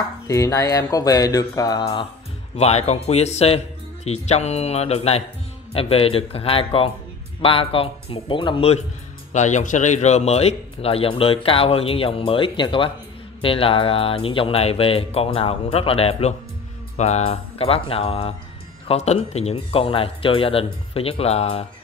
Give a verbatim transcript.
Thì nay em có về được uh, vài con quy ét xê. Thì trong đợt này em về được hai con, ba con một bốn năm mươi là dòng series rờ em ích, là dòng đời cao hơn những dòng em ích nha các bác. Nên là uh, những dòng này về con nào cũng rất là đẹp luôn. Và các bác nào uh, khó tính thì những con này chơi gia đình, thứ nhất là